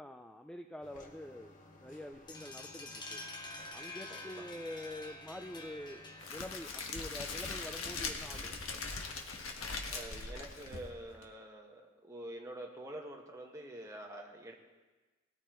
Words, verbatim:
அமெரிக்காவில் வந்து நிறைய விஷயங்கள் நடந்துக்கிட்டு இருக்கு. அங்கேற்கு மாதிரி ஒரு நிலைமை அப்படி ஒரு நிலைமை வரும்போது என்ன ஆகும்? எனக்கு என்னோட தோழர் ஒருத்தர் வந்து